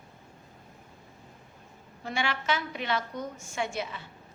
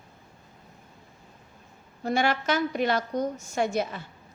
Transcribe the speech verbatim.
Menerapkan perilaku sajaah.